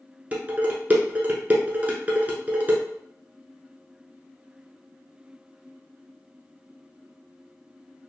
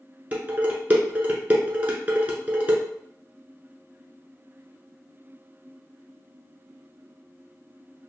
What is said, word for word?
(no speech)